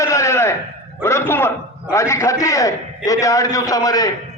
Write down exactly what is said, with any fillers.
झालेला आहे, परंतु माझी खात्री आहे येत्या आठ दिवसामध्ये